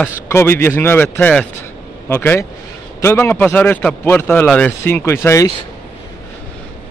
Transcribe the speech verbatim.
COVID diecinueve test, ok. Entonces van a pasar esta puerta, la de cinco y seis.